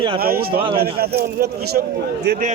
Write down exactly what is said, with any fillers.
অনুরোধ কৃষক যে